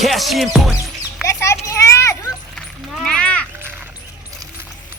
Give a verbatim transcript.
Cash in for it. Let's have the hand. Nah.